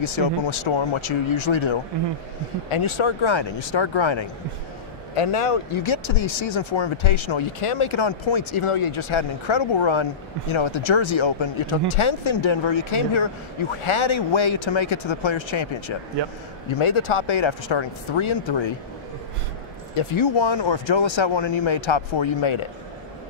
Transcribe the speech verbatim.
You see mm-hmm. open with Storm, what you usually do, mm-hmm. and you start grinding, you start grinding. And now you get to the Season four Invitational, you can't make it on points, even though you just had an incredible run, you know, at the Jersey Open. You took mm-hmm. tenth in Denver, you came yep. here, you had a way to make it to the Players' Championship. Yep. You made the top eight after starting three and three. If you won, or if Joe Lissette won and you made top four, you made it.